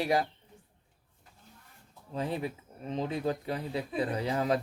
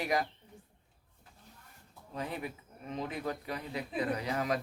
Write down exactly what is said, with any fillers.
वहीं मूडी गोद के वहीं देखते रहो, यहाँ मत